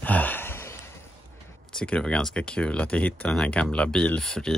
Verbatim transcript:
Jag tycker det var ganska kul att jag hittade den här gamla bilfri